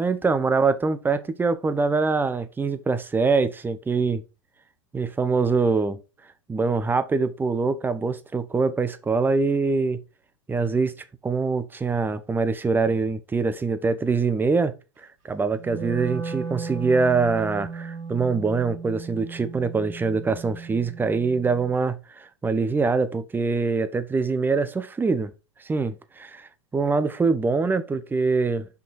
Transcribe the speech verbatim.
Então, morava tão perto que eu acordava era quinze para sete, aquele, aquele famoso banho rápido, pulou, acabou, se trocou, vai pra escola e, e às vezes, tipo, como tinha, como era esse horário inteiro, assim, até três e meia, acabava que às vezes a gente conseguia tomar um banho, uma coisa assim do tipo, né, quando a gente tinha educação física, aí dava uma, uma aliviada, porque até três e meia era sofrido. Sim, por um lado foi bom, né, porque